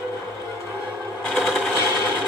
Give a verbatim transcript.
(no speech)